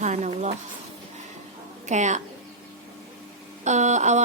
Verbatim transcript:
Subhanallah. Kayak uh, awal